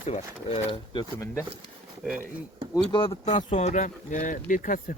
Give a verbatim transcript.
var e, dökümünde. E, uyguladıktan sonra e, birkaç sefer